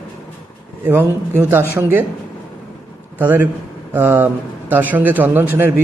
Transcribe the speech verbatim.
এবং কিন্তু তার সঙ্গে তাদের তার সঙ্গে চন্দন সেনের